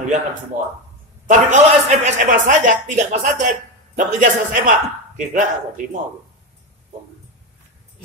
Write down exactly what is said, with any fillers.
Muliakan semua orang. Tapi kalau S M S M A saja tidak pesantren dapat ijazah S M A, kira-kira apa terima?